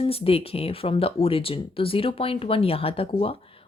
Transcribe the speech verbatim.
देखें from the origin तो zero point one यहाँ तक हुआ